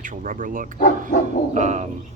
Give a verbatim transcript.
natural rubber look. Um,